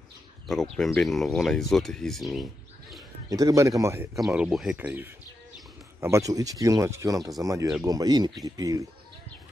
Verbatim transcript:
mpaka kupembeni. Unavyoona zote hizi ni ni takriban kama kama robo heka hivi, ambacho hichi kilimo unachokiona mtazamaji wa Gomba, hii ni pilipili.